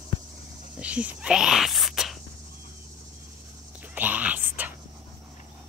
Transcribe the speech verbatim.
She's fast. Fast.